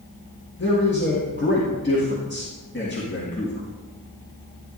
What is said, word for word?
There is a great difference, answered Vancouver.